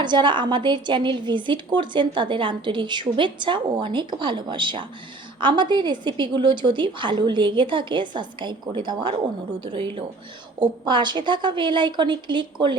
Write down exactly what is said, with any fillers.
আর যারা আমাদের channel visit করছেন তাদের আন্তরিক শুভেচ্ছা ও অনেক ভালোবাসা। আমাদের রেসিপিগুলো যদি ভালো লেগে থাকে সাবস্ক্রাইব করে দেওয়ার অনুরোধ রইল ও পাশে থাকা বেল আইকনে ক্লিক করলে